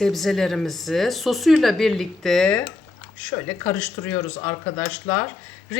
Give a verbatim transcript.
sebzelerimizi sosuyla birlikte şöyle karıştırıyoruz arkadaşlar.